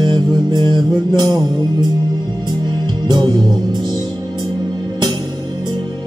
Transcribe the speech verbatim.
Never, never know me. No, you won't.